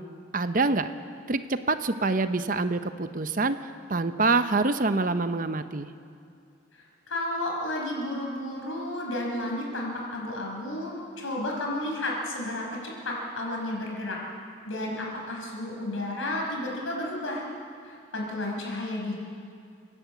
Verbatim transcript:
Ada nggak trik cepat supaya bisa ambil keputusan tanpa harus lama-lama mengamati? Kalau lagi buru-buru dan langit tampak abu-abu, coba kamu lihat seberapa cepat awannya bergerak dan apakah suhu udara tiba-tiba berubah. Pantulan cahaya di